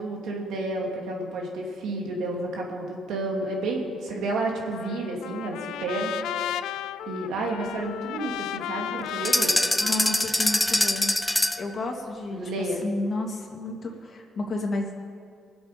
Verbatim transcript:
do útero dela, porque ela não pode ter filho, daí elas acabam adotando. É bem... Só que daí ela, tipo, vive, assim, ela se perde. E, ai, é uma história muito bonita, assim, sabe? Nossa, eu tenho que ler. Eu gosto de, tipo, assim, nossa, muito... Uma coisa mais